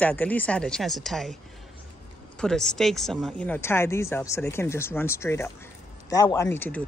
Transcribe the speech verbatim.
stuck. At least I had a chance to tie, put a stake some, you know, tie these up so they can just run straight up. That what I need to do.